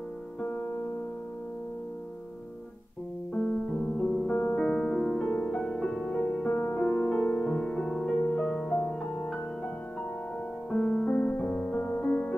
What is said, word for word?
(no speech)